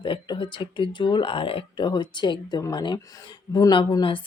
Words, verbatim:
একটা হচ্ছে একটু ঝোল আর একটা হচ্ছে একদম মানে ভুনা ভুনা